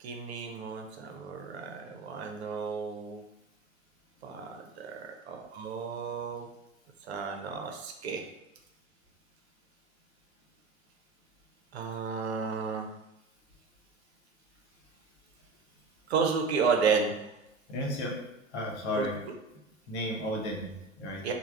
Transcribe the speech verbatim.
Kinemon Samurai Wano Father of Sanosuke. Uh, Kosuke Oden. Yes, yep. Uh, sorry. Name Oden, right? Yep.